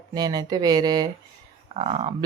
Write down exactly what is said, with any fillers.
నేనైతే వేరే